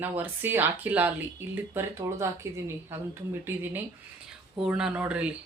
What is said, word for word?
ನಾವು ಒರೆಸಿ ಹಾಕಿಲ್ಲ ಅಲ್ಲಿ, ಇಲ್ಲಿ ಬರೀ ತೊಳೆದು ಹಾಕಿದ್ದೀನಿ, ಅದನ್ನು ತುಂಬಿಟ್ಟಿದ್ದೀನಿ. ಹೂರ್ಣ ನೋಡ್ರಿ ಇಲ್ಲಿ